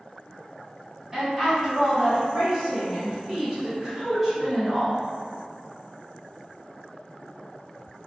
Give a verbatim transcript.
And after all that racing and feet, the coachman and all,